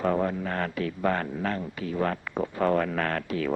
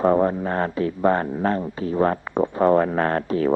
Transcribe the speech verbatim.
ภาวนาที่บ้านนั่งที่วัดก็ภาวนาที่